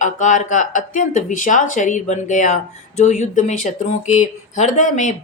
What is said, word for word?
आकार का अत्यंत विशाल शरीर बन गया, जो युद्ध में शत्रुओं के हृदय में